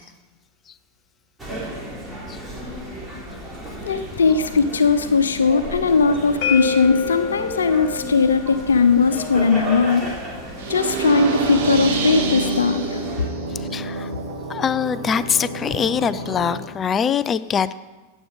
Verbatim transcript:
It takes pictures for sure and a lot of patience. Sometimes I will stare at a canvas for an hour, just trying to figure out where to start. Oh, that's the creative block, right? I get